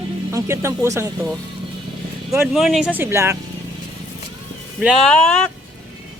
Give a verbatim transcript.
Ang cute ng pusang ito. Good morning sa si Black. Black!